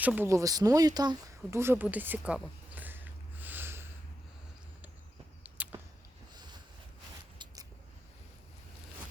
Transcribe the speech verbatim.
що було весною там, дуже буде цікаво.